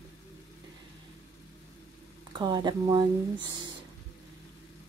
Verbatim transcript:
cardamoms,